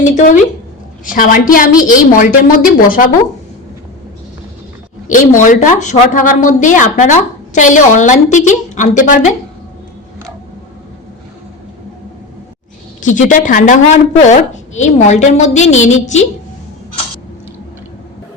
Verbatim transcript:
নিতে হবে। সাবানটি আমি এই মলটের মধ্যে বসাবো। এই মলটা শ টাকার মধ্যে আপনারা চাইলে অনলাইন থেকে আনতে পারবেন। কিছুটা ঠান্ডা হওয়ার পর এই মলটের মধ্যে নিয়ে নিচ্ছি।